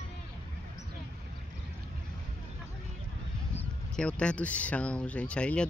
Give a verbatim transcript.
Que é o Terra do Chão, gente. A ilha